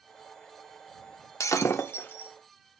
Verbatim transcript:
(no speech)